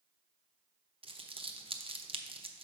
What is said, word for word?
(no speech)